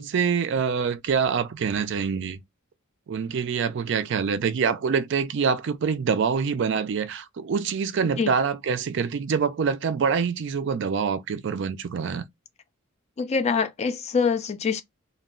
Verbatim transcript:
उससे अ, क्या आप कहना चाहेंगे? उनके लिए आपको क्या ख़्याल रहता है कि आपको लगता है कि आपके ऊपर एक दबाव ही बना दिया है, तो उस चीज़ का जी। निपटारा आप कैसे करती हैं कि जब आपको लगता है बड़ा ही चीज़ों का दबाव आपके ऊपर बन चुका है? देखिए ना इस सिचुएशन